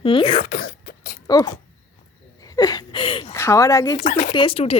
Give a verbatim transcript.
ও খাওয়ার আগে একটু টেস্ট উঠে